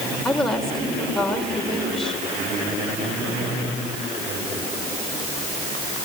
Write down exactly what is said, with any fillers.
I will ask God for wish.